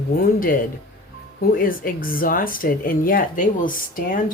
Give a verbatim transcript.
wounded, who is exhausted, and yet they will stand